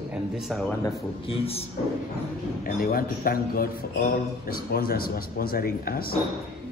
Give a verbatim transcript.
And these are wonderful kids. And they want to thank God for all the sponsors who are sponsoring us.